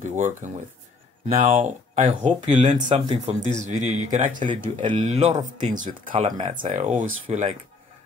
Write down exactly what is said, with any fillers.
be working with. Now, I hope you learned something from this video. You can actually do a lot of things with color mattes. I always feel like